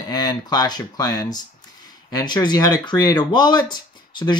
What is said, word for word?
and Clash of Clans. And it shows you how to create a wallet. So there's